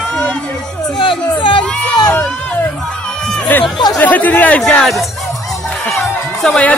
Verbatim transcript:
Sente, sente! Sente, sente! Só vai